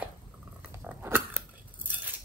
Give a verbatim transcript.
(no speech)